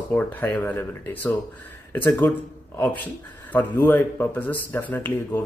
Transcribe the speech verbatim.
support high availability. So it's a good option for U I purposes. Definitely go